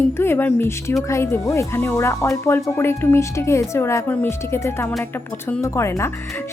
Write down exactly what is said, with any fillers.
কিন্তু এবার মিষ্টিও খাই দেবো। এখানে ওরা অল্প অল্প করে একটু মিষ্টি খেয়েছে, ওরা এখন মিষ্টি খেতে তেমন একটা পছন্দ করে না।